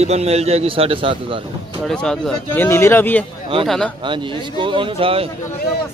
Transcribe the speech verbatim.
तकरीबन मिल जाएगी साढ़े सात हजार साढ़े सात हजार ये नीली रावी है, उठाना। हाँ जी, इसको उठाए।